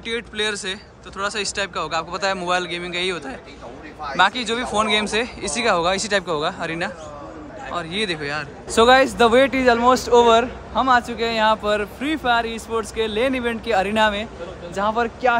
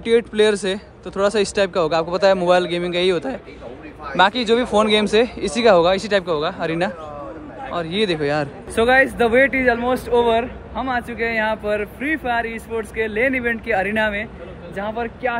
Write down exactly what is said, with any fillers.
अट्ठासी प्लेयर्स है तो थोड़ा सा इस टाइप का होगा। आपको पता है मोबाइल गेमिंग का यही होता है। बाकी जो भी फ़ोन गेम्स है इसी का होगा, इसी टाइप का होगा अरीना। और ये देखो यार। So guys the wait is almost over. हम आ चुके हैं यहाँ पर फ्री फायर ई स्पोर्ट्स के लेन इवेंट के अरीना में, जहाँ पर क्या